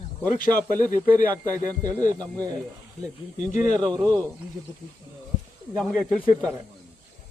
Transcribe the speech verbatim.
ವರ್ಕ್ಶಾಪಲ್ಲಿ repair ಆಗ್ತಾ ಇದೆ ಅಂತೇಳಿ ನಮಗೆ ಇಂಜಿನಿಯರ್ ಅವರು ನಮಗೆ ತಿಳಿಸಿರ್ತಾರೆ.